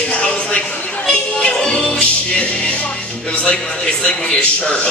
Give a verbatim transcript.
I was like, oh shit. It was like, it's like when you sharp.